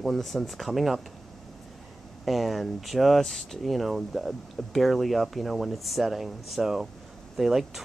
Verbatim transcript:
when the sun's coming up, and just, you know, barely up, you know, when it's setting. So they like